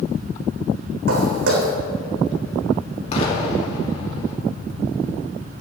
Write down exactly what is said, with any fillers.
(no speech)